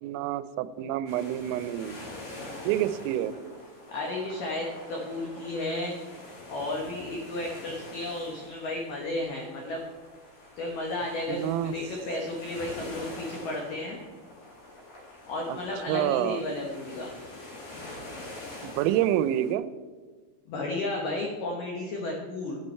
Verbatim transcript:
अपना सपना money money, ये किसकी है? अरे ये शाहिद कपूर की है, और भी एक दो एक्टर्स की है, और उसमें भाई मजे हैं, मतलब तो मजा आ जाएगा इस मूवी देख के। पैसों के लिए भाई सब लोग पीछे पड़ते हैं, और मतलब अच्छा, अलग ही लेवल है मूवी का। बढ़िया मूवी है क्या? बढ़िया भाई, कॉमेडी से भरपूर।